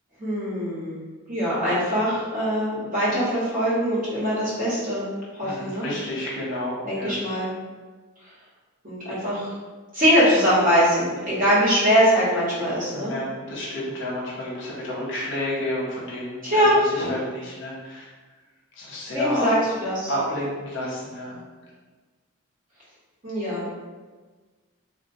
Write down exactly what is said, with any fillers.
Hm, ja, einfach, äh, weiterverfolgen und immer das Beste hoffen, Mhm, ne? richtig, genau, Denke ich ja. mal. Und einfach Zähne zusammenbeißen, egal wie schwer es halt manchmal ist, ne? Ja, das stimmt, ja. Manchmal gibt's ja wieder Rückschläge und von denen sollte Tja. man sich halt nicht, ne, zu Wem sehr sagst du das? ablenken lassen, ja. Ja.